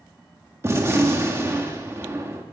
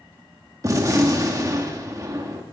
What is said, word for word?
(no speech)